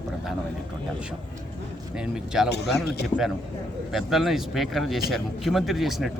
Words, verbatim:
ప్రధానమైనటువంటి అంశం. నేను మీకు చాలా ఉదాహరణలు చెప్పాను. పెద్దల్ని స్పీకర్ చేశారు, ముఖ్యమంత్రి చేసినటువంటి